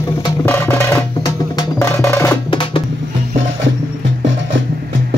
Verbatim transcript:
(no speech)